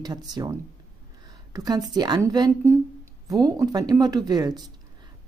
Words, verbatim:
Meditation. Du kannst sie anwenden, wo und wann immer du willst.